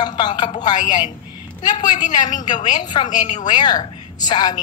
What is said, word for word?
ang pangkabuhayan na pwede naming gawin from anywhere sa aming